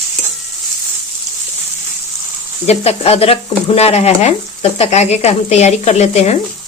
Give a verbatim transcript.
जब तक अदरक भुना रहा है तब तक आगे का हम तैयारी कर लेते हैं।